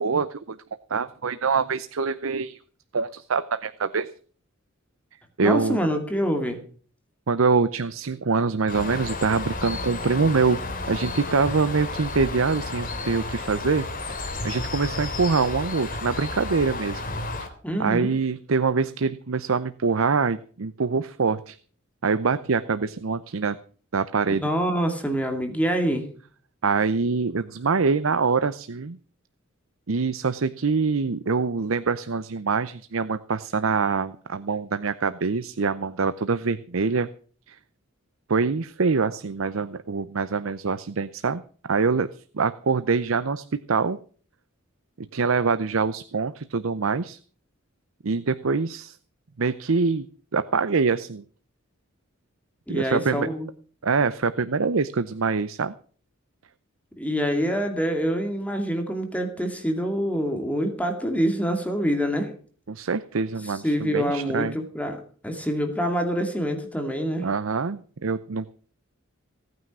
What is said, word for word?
boa que eu vou te contar foi de uma vez que eu levei um ponto, sabe, na minha cabeça. Nossa, Eu, mano, o que houve? quando eu tinha uns cinco anos mais ou menos, eu tava brincando com um primo meu. A gente ficava meio que entediado, sem ter o que fazer. A gente começou a empurrar um ao outro, na brincadeira mesmo. Uhum. Aí teve uma vez que ele começou a me empurrar e empurrou forte. Aí eu bati a cabeça numa quina da parede. Nossa, meu amigo, e aí? Aí eu desmaiei na hora, assim. E só sei que eu lembro assim umas imagens, minha mãe passando a, a mão da minha cabeça e a mão dela toda vermelha. Foi feio assim, mais ou, me- o, mais ou menos o acidente, sabe? Aí eu le- acordei já no hospital, eu tinha levado já os pontos e tudo mais, e depois meio que apaguei assim. E Foi a aí só. primeira, é, foi a primeira vez que eu desmaiei, sabe? E aí é de- eu imagino como deve ter sido o, o impacto disso na sua vida, né? Com certeza, mano, foi Serviu bem há estranho. muito para serviu para amadurecimento também, né? Aham, eu não